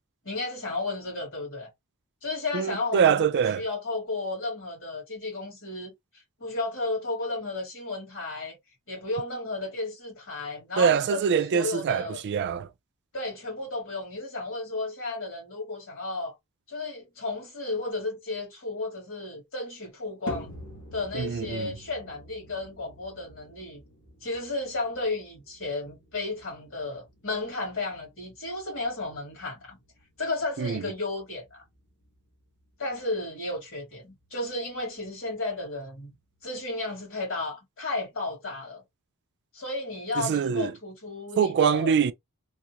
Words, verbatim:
你应该是想要问这个对不对？就是现在想要、嗯、对啊对对，不需要透过任何的经纪公司，不需要透透过任何的新闻台，也不用任何的电视台，然后对啊，甚至连电视台不需要，对，全部都不用。你是想问说，现在的人如果想要就是从事或者是接触或者是争取曝光的那些渲染力跟广播的能力，其实是相对于以前非常的门槛非常的低，几乎是没有什么门槛啊，这个算是一个优点啊、嗯、但是也有缺点，就是因为其实现在的人资讯量是太大太爆炸了，所以你要能够突出曝光率